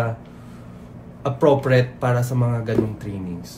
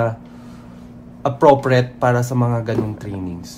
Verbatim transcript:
appropriate para sa mga ganung trainings.